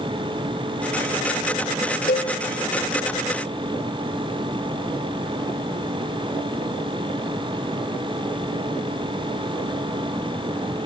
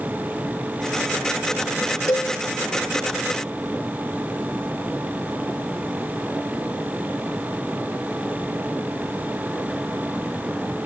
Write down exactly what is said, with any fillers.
(no speech)